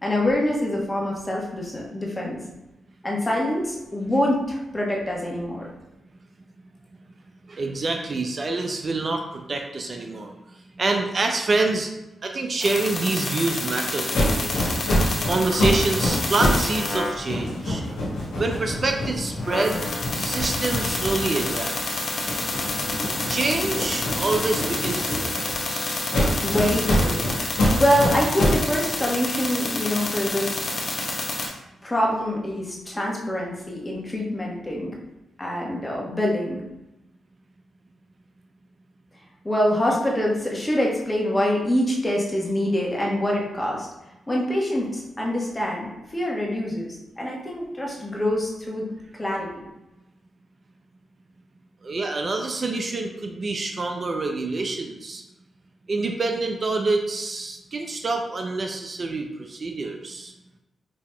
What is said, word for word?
And awareness is a form of self-defense. And silence won't protect us anymore. Exactly, silence will not protect us anymore. And as friends, I think sharing these views matters. Conversations plant seeds of change. When perspectives spread, systems slowly adapt. Change always begins with Very well. I think the first solution, you know, for this problem is transparency in treatmenting and uh, billing. Well, hospitals should explain why each test is needed and what it costs. When patients understand, fear reduces, and I think trust grows through clarity. Yeah, another solution could be stronger regulations. Independent audits can stop unnecessary procedures.